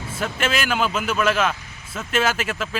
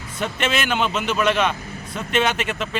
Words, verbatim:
ಸತ್ಯವೇ ನಮ್ಮ ಬಂಧು ಬಳಗ, ಸತ್ಯವ್ಯಾತಕ್ಕೆ ತಪ್ಪಿ